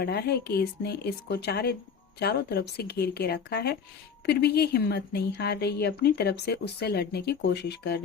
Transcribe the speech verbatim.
बड़ा है कि इसने इसको चारे चारों तरफ से घेर के रखा है, फिर भी ये हिम्मत नहीं हार रही है, अपनी तरफ से उससे लड़ने की कोशिश कर रही है।